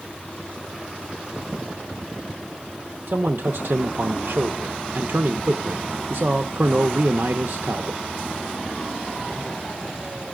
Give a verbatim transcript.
Someone touched him upon the shoulder, and turning quickly, he saw Colonel Leonidas Talbot.